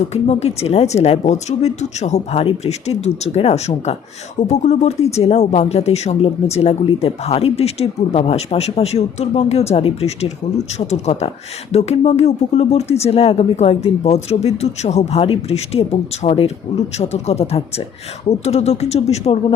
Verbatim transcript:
দক্ষিণবঙ্গের জেলায় জেলায় বজ্রবিদ্যুৎ সহ ভারী বৃষ্টির দুর্যোগের আশঙ্কা। উপকূলবর্তী জেলা ও বাংলাদেশ সংলগ্ন জেলাগুলিতে ভারী বৃষ্টির পূর্বাভাস, পাশাপাশি উত্তরবঙ্গেও জারি বৃষ্টির হলুদ সতর্কতা। দক্ষিণবঙ্গে উপকূলবর্তী জেলায় আগামী কয়েকদিন বজ্রবিদ্যুৎ সহ ভারী বৃষ্টি এবং ঝড়ের হলুদ সতর্কতা থাকছে। উত্তর ও দক্ষিণ চব্বিশ পরগনা